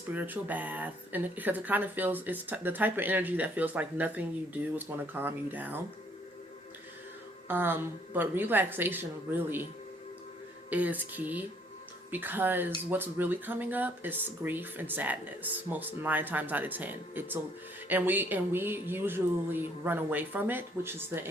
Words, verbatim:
spiritual bath, and because it kind of feels, it's t the type of energy that feels like nothing you do is going to calm you down. Um, but relaxation really is key, because what's really coming up is grief and sadness. Most nine times out of ten, it's a, and we and we usually run away from it, which is the